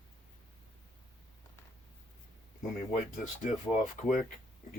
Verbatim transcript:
Let me wipe this diff off quick.